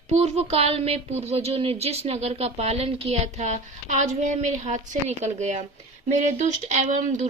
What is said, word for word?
पूर्व काल में पूर्वजों ने जिस नगर का पालन किया था, आज वह मेरे हाथ से निकल गया। मेरे दुष्ट एवं